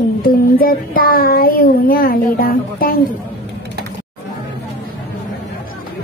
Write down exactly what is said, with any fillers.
തുഞ്ചത്തായൂഞ്ഞാലിടാം. Thank you.